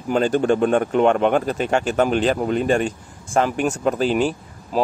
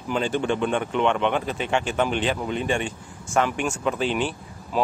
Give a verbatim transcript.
Teman itu benar-benar keluar banget ketika kita melihat mobil ini dari samping seperti ini.